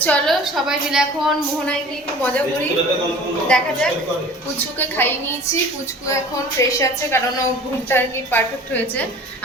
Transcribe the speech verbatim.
চলো সবাই মিলে এখন মোহনায় গিয়ে একটু মজা করি, দেখা যাক। পুচকুকে খাইয়ে নিয়েছি, পুচকু এখন ফ্রেশ আছে কারণ ও ঘুমটা আর কি পারফেক্ট হয়েছে।